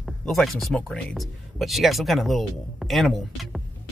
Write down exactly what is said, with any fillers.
Looks like some smoke grenades. But she got some kind of little animal